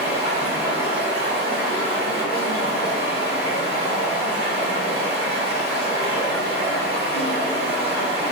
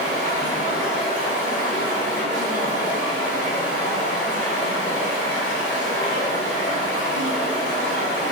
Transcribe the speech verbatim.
(no speech)